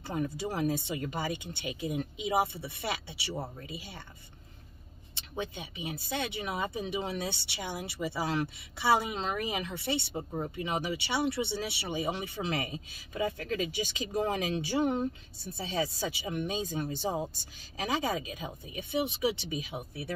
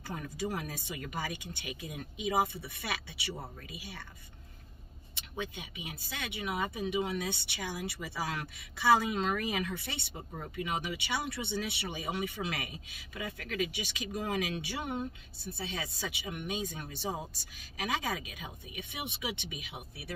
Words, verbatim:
point of doing this, so your body can take it and eat off of the fat that you already have. With that being said, you know, I've been doing this challenge with um, Colleen Marie and her Facebook group. You know, the challenge was initially only for May, but I figured it'd just keep going in June since I had such amazing results. And I got to get healthy. It feels good to be healthy. There